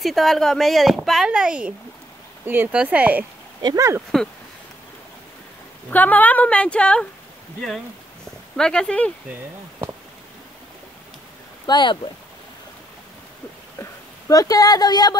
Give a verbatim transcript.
Necesito algo medio de espalda y, y entonces es malo. ¿Cómo vamos, Mencho? Bien. ¿Va que sí? Sí. Vaya pues. ¿No has quedado bien?